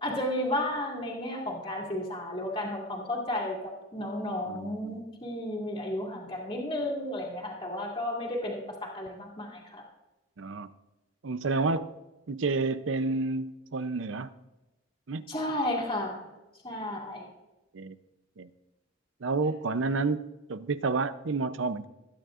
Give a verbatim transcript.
อาจจะมีบ้างในแง่ของการสื่อสารหรือว่าการทำความเข้าใจกับน้องอืๆที่มมีอายุห่างกันนิดนึงอะไรเงี้ยค่ะแต่ว่าก็ไม่ได้เป็นอุปสรรคอะไรมากมายค่ะเนาะผมแสดงว่าคุณเจเป็นคนเหนือไหมใช่ค่ะใช่โอเคโอเคแล้วก่อนหน้านั้นจบวิศวะที่มอชอเหมือนกัน